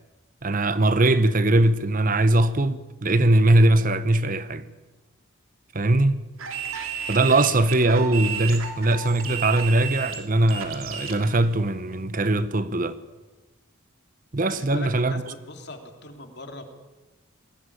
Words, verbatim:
انا مريت بتجربه ان انا عايز اخطب، لقيت ان المهنه دي ما ساعدتنيش في اي حاجه. فاهمني؟ فده اللي اثر فيا قوي واداني. لا ثواني كده، تعالى نراجع اللي انا اللي انا خدته من من كارير الطب ده. بس ده اللي خلاني. الناس بتبص على الدكتور من بره،